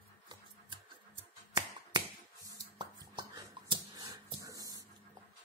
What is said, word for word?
(no speech)